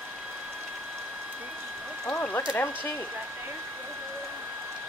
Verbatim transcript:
Oh, look at M T.